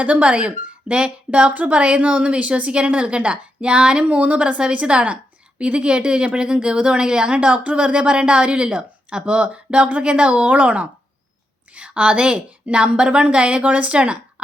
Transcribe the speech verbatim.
അതും പറയും, ദേ ഡോക്ടർ പറയുന്നതൊന്നും വിശ്വസിക്കാനായിട്ട് നിൽക്കണ്ട, ഞാനും മൂന്ന് പ്രസവിച്ചതാണ്. ഇത് കേട്ട് കഴിഞ്ഞപ്പോഴേക്കും ഗൗതമാണെങ്കിൽ അങ്ങനെ ഡോക്ടർ വെറുതെ പറയേണ്ട കാര്യമില്ലല്ലോ, അപ്പോൾ ഡോക്ടർക്ക് എന്താ ഓളാണോ? അതെ, നമ്പർ വൺ ഗൈനക്കോളജിസ്റ്റാണ്.